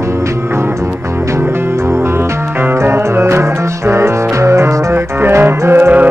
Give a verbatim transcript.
Colors and shapes merge together.